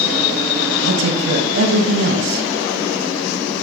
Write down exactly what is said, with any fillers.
I'll take care of everything else.